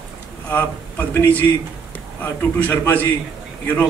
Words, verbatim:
Padmini ji, Tutu Sharma ji, you know